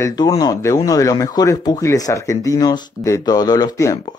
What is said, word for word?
el turno de uno de los mejores púgiles argentinos de todos los tiempos.